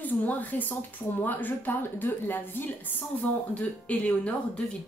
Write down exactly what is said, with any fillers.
plus ou moins récente pour moi. Je parle de La ville sans vent de Éléonore de Villepin.